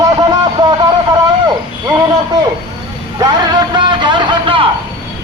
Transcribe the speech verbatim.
सहकार्य करावे ही विनंती. जाहीर घटना जाहीर घटना